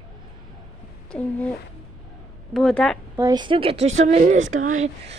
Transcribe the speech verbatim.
Dang it. But that, but I still get to summon this guy.